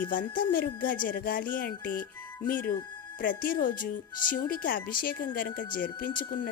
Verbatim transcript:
ఇవంతా మెరుగ్గా జరగాలి అంటే మీరు ప్రతిరోజు శివుడికి అభిషేకం గనక జరిపించుకున్న